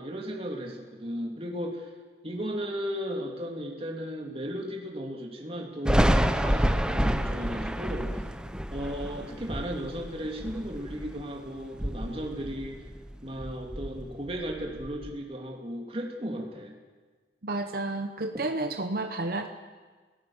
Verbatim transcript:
이런 생각을 했었거든. 그리고 이거는 어떤 일단은 멜로디도 너무 좋지만 또 어, 특히 많은 여성들의 심금을 울리기도 하고 또 남성들이 막 어떤 고백할 때 불러주기도 하고 그랬던 것 같아. 맞아. 그때는 정말 발라드